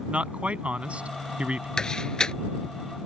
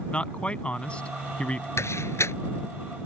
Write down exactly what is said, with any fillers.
Not quite honest, he re-